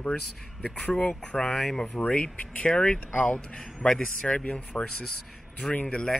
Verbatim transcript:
The cruel crime of rape carried out by the Serbian forces during the last